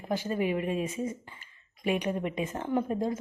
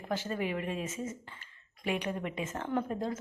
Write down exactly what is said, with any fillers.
First అయితే వేడి వేడిగా చేసి ప్లేట్లో అయితే పెట్టేసా. మా పెద్దోడు